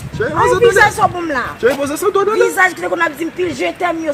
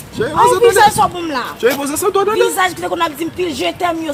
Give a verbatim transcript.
Visage soit bon là. Tu es posé sur toi. Visage que qu'on a dit pile je t'aime